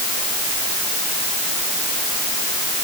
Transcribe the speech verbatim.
(no speech)